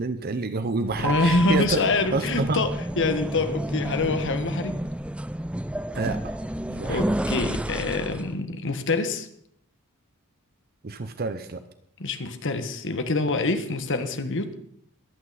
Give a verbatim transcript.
انت اللي جاوب بحق. يا مش عارف. ترى. طب يعني طب اوكي، هل هو حيوان بحري؟ لا. اوكي. آم، مفترس؟ مش مفترس، لا. مش مفترس، يبقى كده هو أليف مستأنس في البيوت.